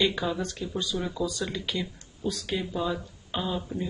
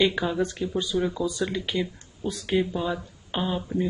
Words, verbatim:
एक कागज़ के ऊपर सूरह कौसर लिखें। उसके बाद आपने